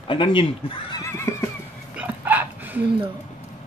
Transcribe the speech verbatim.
Anh đang nhìn. Nhìn được.